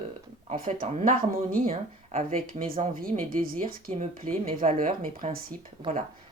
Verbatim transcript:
en fait en harmonie hein, avec mes envies, mes désirs, ce qui me plaît, mes valeurs, mes principes. Voilà.